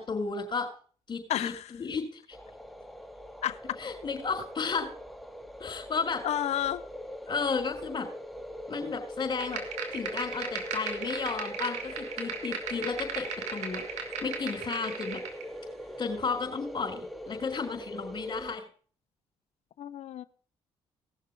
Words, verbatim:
ตู แล้วก็กรี๊ด ๆ ๆ นึกออก เปล่า? ว่าแบบ เออ เออ ก็คือแบบ มันแบบแสดงแบบถึงการเอาแต่ใจไม่ยอมเปล่า? ก็คือกรี๊ด ๆ ๆ แล้วก็เตะประตูอะ ไม่กินข้าวจนแบบ จนพ่อก็ต้องปล่อย แล้วก็ทำอะไรเราไม่ได้ เออ